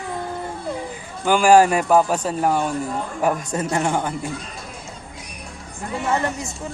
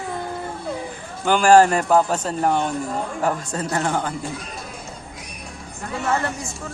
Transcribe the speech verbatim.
Mamaya na, papasan lang ako nila. Papasan na lang ako nila. Hindi na alam is ko